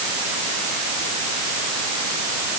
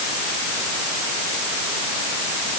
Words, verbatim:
(no speech)